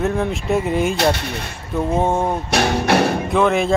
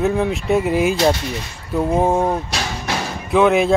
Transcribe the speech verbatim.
civil में mistake रह ही जाती है, तो वो क्यों रह जाती